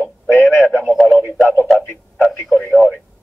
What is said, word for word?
bene, abbiamo valorizzato tanti, tanti corridori.